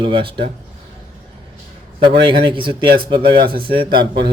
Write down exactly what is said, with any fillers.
গাছটা। তারপরে এখানে কিছু তেজপাতা গাছ আছে, তারপর